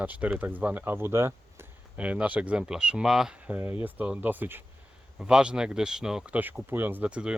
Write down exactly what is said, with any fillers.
A cztery tak zwany A W D. Nasz egzemplarz ma. Jest to dosyć ważne, gdyż no, ktoś kupując, decydując